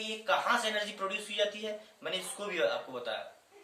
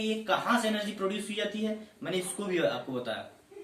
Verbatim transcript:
ये कहाँ से एनर्जी प्रोड्यूस की जाती है, मैंने इसको भी आपको बताया।